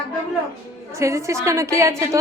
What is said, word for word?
সেজেছিস কেন? কি আছে তো?